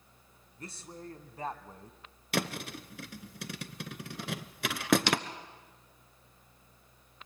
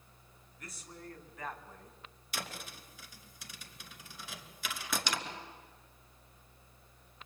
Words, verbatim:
This way and that way.